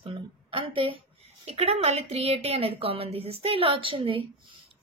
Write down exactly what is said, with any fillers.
తీసుకున్నాం అంతే. ఇక్కడ మళ్ళీ త్రీ ఎయిటీ అనేది కామన్ తీసేస్తే ఇలా వచ్చింది.